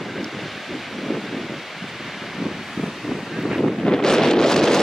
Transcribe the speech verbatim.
(no speech)